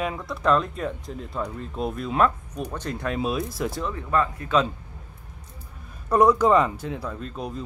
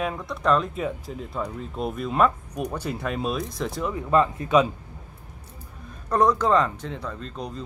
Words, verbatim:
Có tất cả linh kiện trên điện thoại Ricoh Viewmax phụ quá trình thay mới, sửa chữa bị các bạn khi cần. Các lỗi cơ bản trên điện thoại Ricoh Viewmax